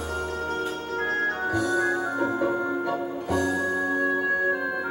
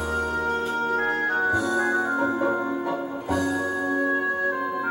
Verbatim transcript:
(no speech)